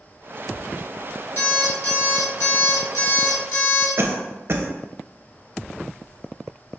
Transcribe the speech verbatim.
(no speech)